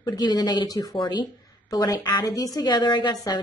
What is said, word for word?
would give me the negative two forty. But when I added these together, I got seventy.